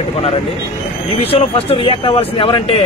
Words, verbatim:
పెట్టుకున్నారండి. ఈ విషయంలో first react అవ్వాల్సింది ఎవరంటే